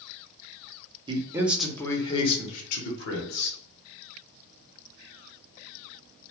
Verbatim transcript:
He instantly hastened to the prince.